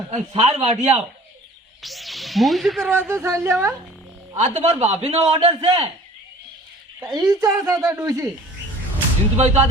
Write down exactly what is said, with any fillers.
અને સાર વાઢી આવ. હું શું કરવા તો સાર લેવા? આ તમાર ભાભીનો ઓર્ડર છે. ઈ ચાલ સાથે ડોસી જીંતુભાઈ તો